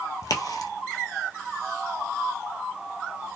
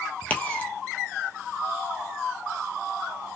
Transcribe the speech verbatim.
(no speech)